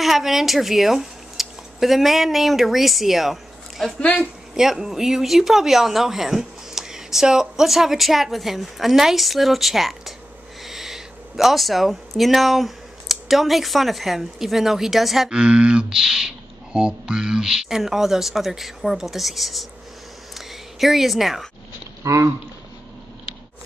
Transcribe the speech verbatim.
I have an interview with a man named Aricio. That's me. Yep, you you probably all know him. So let's have a chat with him. A nice little chat. Also, you know, don't make fun of him, even though he does have AIDS, herpes, and all those other horrible diseases. Here he is now. Hey.